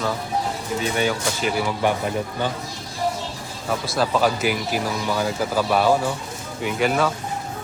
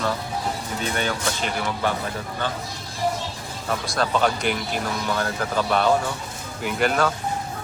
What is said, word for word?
no? Hindi na yung cashier yung magbabalot, no? Tapos napaka-genki ng mga nagtatrabaho, no? Twinkle, no?